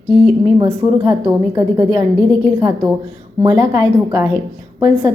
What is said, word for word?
की मी मसूर खातो, मी कधी कधी अंडी देखील खातो, मला काय धोका आहे. पण सत्य